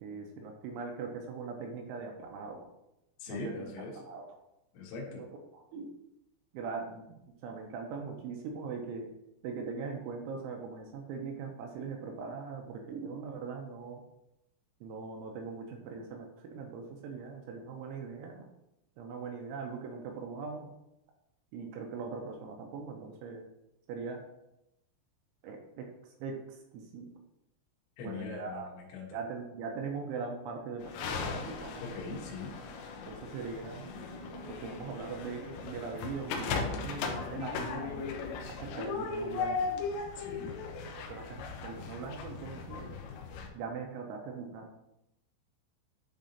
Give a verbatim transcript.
Sí, si no estoy mal, creo que eso es una técnica de aclamado. Sí, Una así técnica es. aclamado. Exacto. Gran, o sea, me encanta muchísimo de que, de que tengas en cuenta, o sea, como esas técnicas fáciles de preparar, porque yo la verdad no, no, no tengo mucha experiencia en la cocina, entonces sería, sería una buena idea, sería una buena idea, algo que nunca he probado y creo que la otra persona tampoco, entonces sería eh, ex, exquisito. Bueno, Genial, hermano, ya, me ya, encanta. ten- ya tenemos gran parte de la receta. Ok, sí. Entonces sería, podemos hablar de, de la bebida, porque ya tenemos el vino, Sí. entonces el vino blanco, entonces ya me descartaste una.